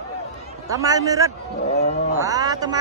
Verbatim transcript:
Teman miret. Ah, teman